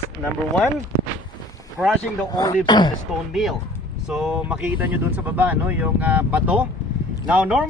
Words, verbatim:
Number one, crushing the olives on the stone mill. So makikita nyo dun sa baba, no, yung uh, bato. Now, normal